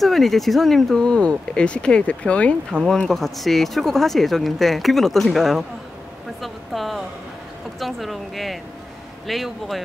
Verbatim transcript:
수습은 이제 지선님도 엘씨케이 대표인 담원과 같이 출국을 하실 예정인데 기분 어떠신가요? 아, 벌써부터 걱정스러운 게 레이오버가